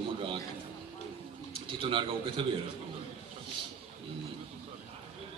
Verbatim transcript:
მაგაკეთა თვითონ არ გაუკეთებია რა თქმა უნდა